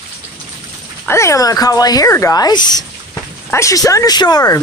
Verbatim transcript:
I think I'm going to call it here, guys. That's your thunderstorm.